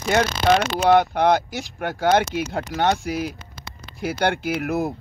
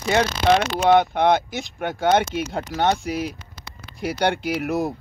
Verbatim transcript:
छेड़छाड़ हुआ था। इस प्रकार की घटना से क्षेत्र के लोग